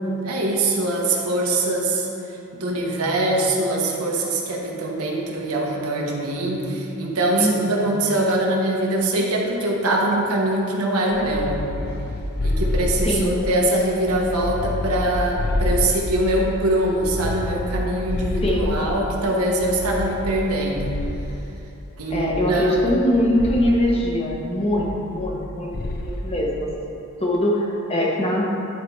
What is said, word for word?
É isso, as forças do universo, as forças que habitam dentro e ao redor de mim. Então, se tudo aconteceu agora na minha vida, eu sei que é porque eu tava no caminho que não era o meu. E que precisou Sim. ter essa reviravolta pra, pra eu seguir o meu prumo, sabe? O meu caminho individual, Sim. que talvez eu estava me perdendo. E é, eu não... acredito muito em energia. Muito, muito, muito, muito mesmo. Assim, tudo é que na